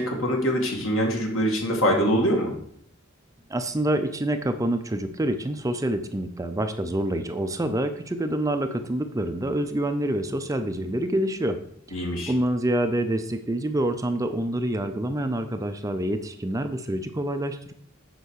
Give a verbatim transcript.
kapanık ya da çekingen çocuklar için de faydalı oluyor mu? Aslında içine kapanık çocuklar için sosyal etkinlikler başta zorlayıcı olsa da küçük adımlarla katıldıklarında özgüvenleri ve sosyal becerileri gelişiyor. İyiymiş. Bundan ziyade destekleyici bir ortamda onları yargılamayan arkadaşlar ve yetişkinler bu süreci kolaylaştırıyor.